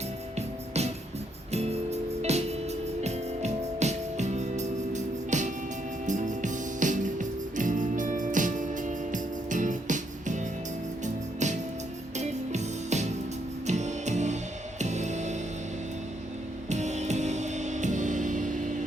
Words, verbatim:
(no speech)